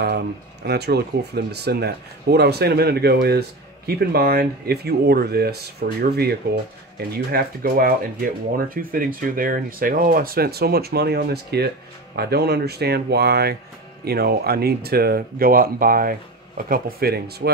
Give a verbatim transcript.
Um, and that's really cool for them to send that. But what I was saying a minute ago is, keep in mind, if you order this for your vehicle and you have to go out and get one or two fittings here or there, and you say, oh, I spent so much money on this kit, I don't understand why, you know, I need to go out and buy a couple fittings. Well,